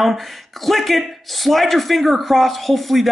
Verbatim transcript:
Click it, slide your finger across, hopefully that